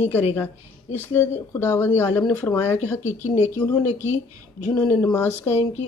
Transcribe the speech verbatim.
नहीं करेगा। इसलिए खुदावंद आलम ने फरमाया कि हकीकी नेकी उन्होंने की जिन्होंने नमाज कायम की